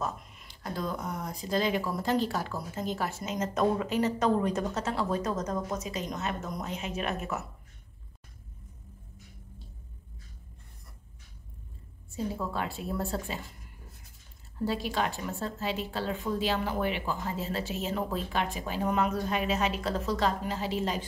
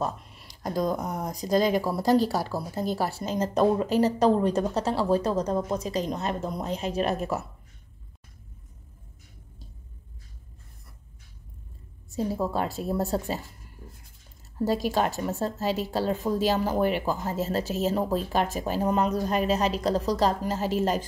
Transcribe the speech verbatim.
ko ado sida lere ko mathangi card ko mathangi card sina ina taw ina tawroi da katang avoid to gata pot se kaino ha ba mo ai haijar age ko sini ko card se gi masak se handa ki card se masak haidi colorful di amna oire ko hadi handa chahi no bagi card se ko ina mamang ju haide hadi colorful card na hadi live